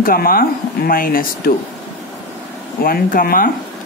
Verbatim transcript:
comma minus two, one comma